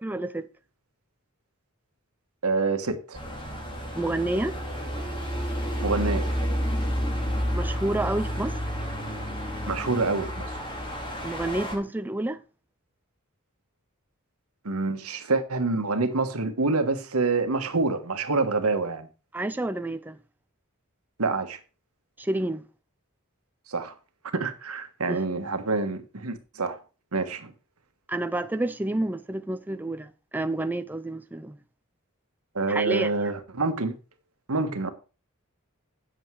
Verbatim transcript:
راجل ولا ست؟ آه ست. مغنية؟ مغنية. مشهورة قوي في مصر؟ مشهورة قوي في مصر. مغنية مصر الأولى؟ مش فاهم مغنية مصر الأولى، بس آه، مشهورة مشهورة بغباوة يعني. عايشة ولا ميتة؟ لا عايشة. شيرين. صح. يعني حرفيا. صح ماشي. أنا بعتبر شيرين ممثلة مصر الأولى، آه مغنية قصدي مصر الأولى حاليا يعني. آه ممكن. ممكن آه.